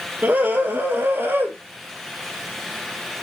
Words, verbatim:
(no speech)